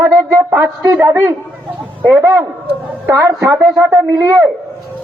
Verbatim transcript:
আমাদের যে পাঁচটি দাবি এবং তার সাথে সাথে মিলিয়ে